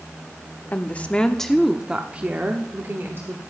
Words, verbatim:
And this man too, thought Pierre, looking into the